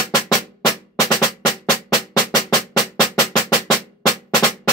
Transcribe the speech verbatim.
(no speech)